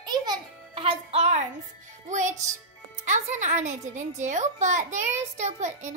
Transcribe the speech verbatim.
even has arms, which Elsa and Anna didn't do, but they're still put in